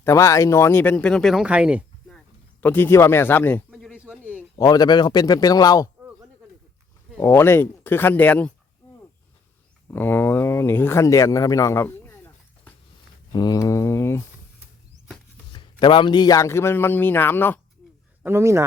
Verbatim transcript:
แต่ว่าไอ้นอนนี่เป็นเป็นเป็นของใครนี่ต้นที่ที่ว่าแม่ซับนี่มันอยู่ในสวนเองอ๋อจะเป็นเป็นเป็นเป็นของเราอ๋อนี่คือคันแดนอ๋อนี่คือคันแดนนะครับพี่น้องครับอืมแต่ว่ามันดีอย่างคือมันมันมีน้ำเนาะมันไม่มีน้ำ